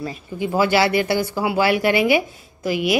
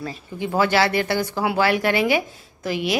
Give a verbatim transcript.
में, क्योंकि बहुत ज़्यादा देर तक इसको हम बॉईल करेंगे तो ये